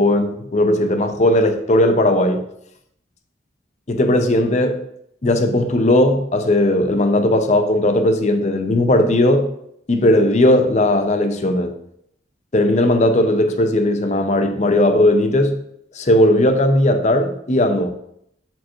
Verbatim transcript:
joven, uno de los presidentes más jóvenes de la historia del Paraguay. Y este presidente ya se postuló hace el mandato pasado contra otro presidente del mismo partido y perdió las la elecciones. Termina el mandato del expresidente que se llama Mario Abdo Benítez, se volvió a candidatar y ganó.